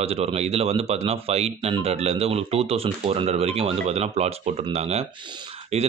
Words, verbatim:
பார்த்துட்டு வருங்க. இதில் வந்து பார்த்தீங்கன்னா ஃபைவ் ஹண்ட்ரட்லேருந்து உங்களுக்கு டூ தௌசண்ட் ஃபோர் ஹண்ட்ரட் வரைக்கும் வந்து பார்த்தீங்கன்னா பிளாட்ஸ் போட்டிருந்தாங்க. இது